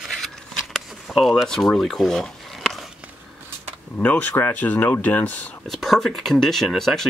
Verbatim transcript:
Oh, that's really cool. No scratches, no dents. It's perfect condition. It's actually